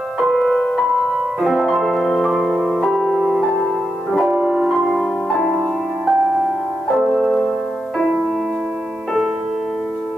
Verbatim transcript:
(no speech)